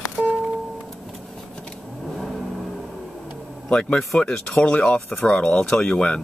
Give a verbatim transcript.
Like, my foot is totally off the throttle, I'll tell you when.